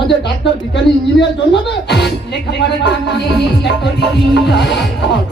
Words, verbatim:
আমাদের ডাক্তার বিজ্ঞানী ইঞ্জিনিয়ার জন্মাবে লেখাপড়া